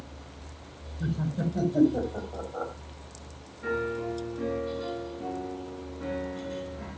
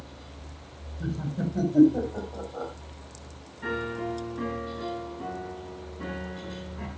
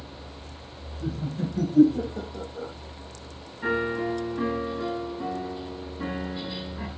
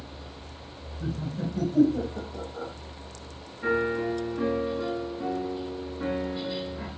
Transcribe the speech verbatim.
(no speech)